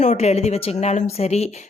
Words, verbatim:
நோட்டில் எழுதி வச்சிங்கனாலும் சரி,